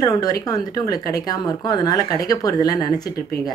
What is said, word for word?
Round வரைக்கும் வந்துட்டு உங்களுக்கு கிடைக்காம இருக்கும். அதனால் கிடைக்க போகிறதில்ல நினச்சிட்டு இருப்பீங்க.